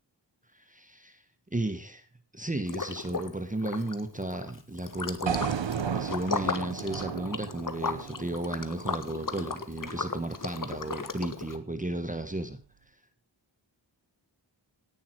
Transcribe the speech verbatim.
Y sí, qué sé yo. Por ejemplo, a mí me gusta la Coca-Cola. Y si vos me haces esa pregunta es como que yo te digo, bueno, dejo la Coca-Cola y empiezo a tomar Fanta o Sprite o cualquier otra gaseosa.